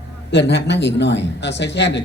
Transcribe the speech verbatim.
เกินหักนั่งอีกหน่อยใส่แค่